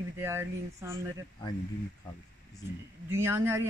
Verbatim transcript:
değerli insanları. Aynı gün kaldı. Bizim dünyanın her